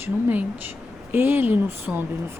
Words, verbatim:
não mente. Ele, no sombra e nos